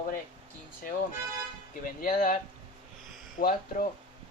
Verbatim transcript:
sobre quince ohmios, que vendría a dar cuatro